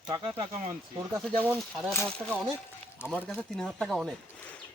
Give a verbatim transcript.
টাকা টাকা মানছি। তোর কাছে যেমন সাড়ে আট হাজার টাকা অনেক, আমার কাছে তিন হাজার টাকা অনেক।